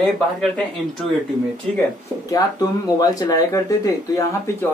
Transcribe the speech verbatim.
बात करते हैं इंट्रोगेटिव में, ठीक है। क्या तुम मोबाइल चलाया करते थे? तो यहाँ पे क्या